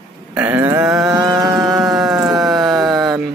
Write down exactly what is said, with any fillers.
And